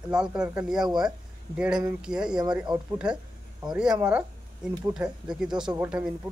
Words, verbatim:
लाल colour का लिया हुआ है, डेढ़ एम एम की है। ये हमारी आउटपुट है और ये हमारा इनपुट है जो कि दो सौ वोल्ट हम इनपुट